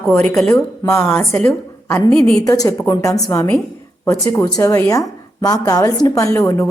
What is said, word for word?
కోరికలు, మా ఆశలు అన్నీ నీతో చెప్పుకుంటాం స్వామి. వచ్చి కూర్చోవయ్యా. మాకు కావలసిన పనులు నువ్వు